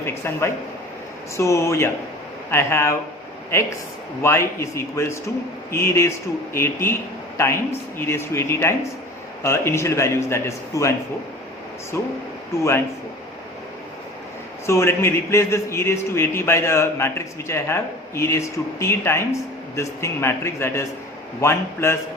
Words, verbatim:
x and y. So yeah, I have x, y is equals to e raised to eighty times, e raised to eighty times uh, initial values, that is two and four. So two and four. So let me replace this e raised to eighty by the matrix which I have, e raised to t times this thing matrix, that is one plus